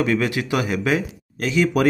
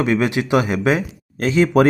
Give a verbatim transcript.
ବିବେଚିତ ହେବେ। ଏହି